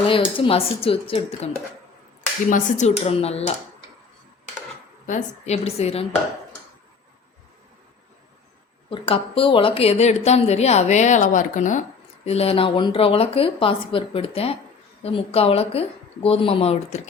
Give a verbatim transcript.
வெங்காயம் வச்சு மசிச்சு வச்சு எடுத்துக்கணும். இப்படி மசிச்சு விட்டுறோம் நல்லா. பஸ் எப்படி செய்கிறோன்னு ஒரு கப்பு உலக்கு எது எடுத்தாலும் சரி அதே அளவாக இருக்கணும். இதில் நான் ஒன்றரை உலக்கு பாசிப்பருப்பு எடுத்தேன், முக்கால் உலக்கு கோதுமை மாவு எடுத்திருக்கேன்.